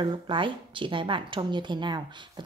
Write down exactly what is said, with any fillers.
Lúc đấy chị gái bạn trông như thế nào?